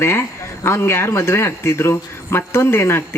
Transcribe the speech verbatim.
ಅವ್ನಿಗೆ ಯಾರು ಮದುವೆ ಆಗ್ತಿದ್ರು, ಮತ್ತೊಂದು ಏನಾಗ್ತಿತ್ತು